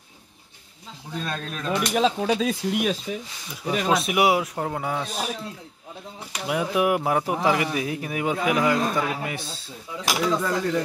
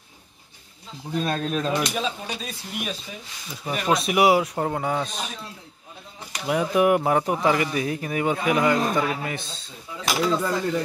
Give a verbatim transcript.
গুড়ি না গেলে এটা গেলা কোটে থেকে সিঁড়ি আসছে পড়ছিল সর্বনাশ ভাই তো মারা তো টার্গেট দেখি কিন্তু এবার ফেল হয় টার্গেট মিস